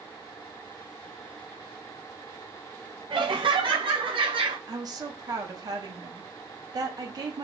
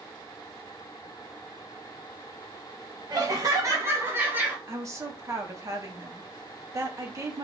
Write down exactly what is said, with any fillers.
I was so proud of having them that I gave